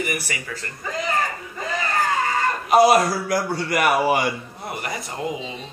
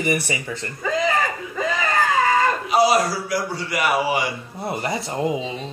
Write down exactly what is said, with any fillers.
The insane person. Oh, I remember that one. Oh, that's old.